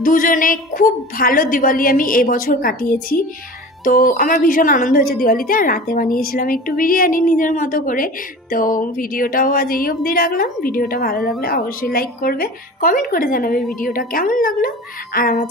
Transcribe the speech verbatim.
দুজনে খুব ভালো দিওয়ালি আমি এবছর কাটিয়েছি। তো আমার ভীষণ আনন্দ হয়েছে দিওয়ালিতে। আর রাতে বানিয়েছিলাম একটু বিরিয়ানি নিজের মতো করে। তো ভিডিওটাও আজ এই অবধি রাখলাম। ভিডিওটা ভালো লাগলে অবশ্যই লাইক করবে, কমেন্ট করে জানাবে ভিডিওটা কেমন লাগলো। আর আমার